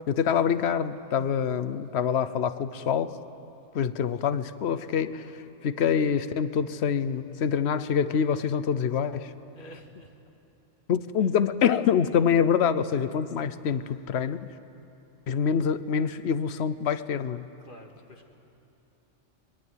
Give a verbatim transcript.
Eu até estava a brincar, estava, estava lá a falar com o pessoal, depois de ter voltado, e disse, pô, fiquei, fiquei este tempo todo sem, sem treinar, chego aqui e vocês estão todos iguais. O que, também, o que também é verdade, ou seja, quanto mais tempo tu treinas, menos, menos evolução tu vais ter, não é? Claro, depois.